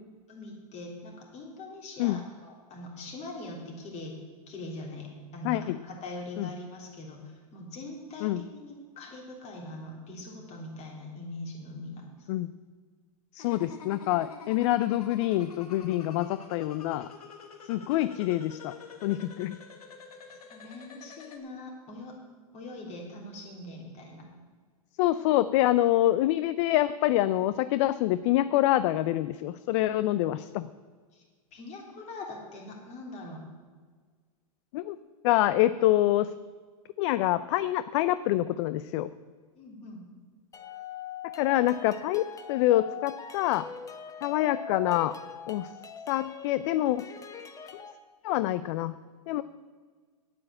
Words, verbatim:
海って、なんかインドネシうん。アの、あの島によって綺麗、綺麗じゃない、あの、はい。偏りうん。がありますけど、もう全体うん。的にカリブ海のあのリゾートみたいなイメージの海なんです。うん。そうです。なんか、エメラルドグリーンとグリーンが混ざったような、すっごい綺麗でした。とにかく。羨ましいな。泳、泳いで楽しんでみたいな。そうそう。で、あの、海辺でやっぱりあの、お酒出すんで、ピニャコラーダが出るんですよ。それを飲んでました。ピニャコラーダってな、なんだろなんか、えっと、ピニャがパイナ、パイナップルのことなんですよ。う。うんうん。だから、なんか、パイナップルを使った爽やかなお酒、でも、ではないかな。でも、